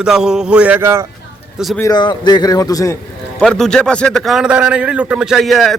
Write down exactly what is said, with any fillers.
ਦਾ ਹੋਇਆਗਾ ਤਸਵੀਰਾਂ ਦੇਖ ਰਹੇ ਹੋ ਤੁਸੀਂ। ਪਰ ਦੂਜੇ ਪਾਸੇ ਦੁਕਾਨਦਾਰਾਂ ਨੇ ਜਿਹੜੀ ਲੁੱਟ ਮਚਾਈ ਹੈ